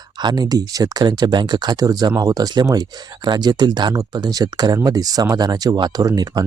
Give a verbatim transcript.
हा निधी शेतकऱ्यांच्या बँक खात्यावर जमा होत असल्यामुळे राज्यातील धान उत्पादन शेतकऱ्यांमध्ये समाधानाचे वातावरण निर्माण